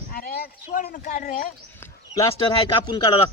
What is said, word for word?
अरे सोडून काढ रे. प्लास्टर आहे कापून काढावं लागतं.